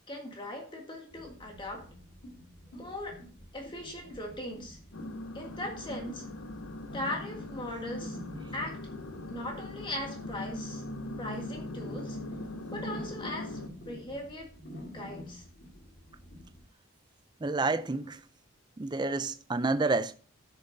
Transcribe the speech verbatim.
can drive people to adopt more efficient routines. In that sense, tariff models act not only as price pricing tools but also as behavior guides. Well, I think there is another aspect